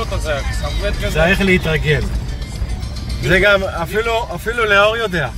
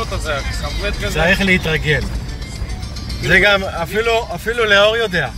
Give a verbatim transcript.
צריך להתרגל. זה גם, אפילו לאור יודע.